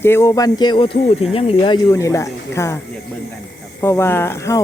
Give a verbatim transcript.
เจ โอ วัน เจ โอ ทู ที่ยังเหลืออยู่นี่แหละค่ะเพราะว่าเฮา